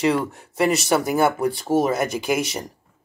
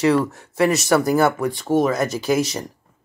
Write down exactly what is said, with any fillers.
to finish something up with school or education.